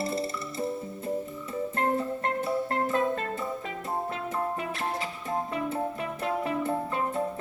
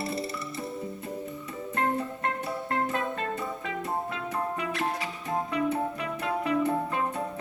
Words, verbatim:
(no speech)